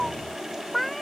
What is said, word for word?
(no speech)